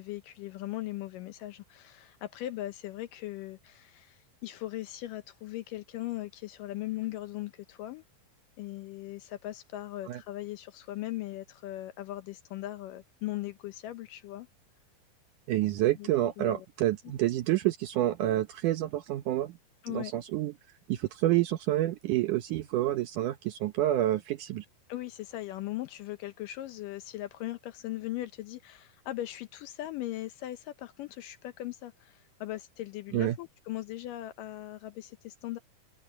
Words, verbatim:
véhiculer vraiment les mauvais messages. Après, bah, c'est vrai que il faut réussir à trouver quelqu'un, heu, qui est sur la même longueur d'onde que toi et ça passe par, heu, Ouais. travailler sur soi-même et être, heu, avoir des standards, heu, non négociables, tu vois? Et Exactement. Alors, tu as tu as dit deux choses qui sont, heu, très importantes pour moi, dans le ouais, sens où il faut travailler sur soi-même et aussi il faut avoir des standards qui sont pas, heu, flexibles. oui, c'est ça, il y a un moment, tu veux quelque chose, heu, si la première personne venue, elle te dit: «Ah bah, je suis tout ça, mais ça et ça, par contre, je suis pas comme ça». Ah bah, c'était le début de la Ouais. fin, tu commences déjà à rabaisser tes standards.